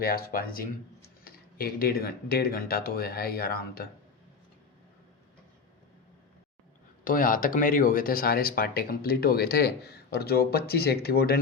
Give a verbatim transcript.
के आसपास जिम एक डेढ़ घंटा डेढ़ घंटा तो है ही आराम तक। तो यहाँ तक मेरी हो गए थे सारे स्पाटे कंप्लीट हो गए थे और जो पच्चीस एक थी वो